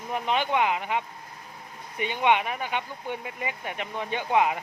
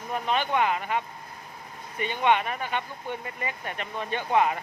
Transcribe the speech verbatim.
จำนวนน้อยกว่านะครับสี่จังหวะนั้นนะครับลูกปืนเม็ดเล็กแต่จำนวนเยอะกว่า